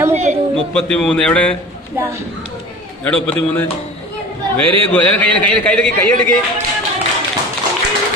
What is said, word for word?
മുപ്പത്തിമൂന്ന്. എവിടെ എവിടെ മുപ്പത്തിമൂന്ന്? Very good. കയ്യിൽ കയ്യിൽ കയ്യിലേക്ക് കൈയെടുക്കേ.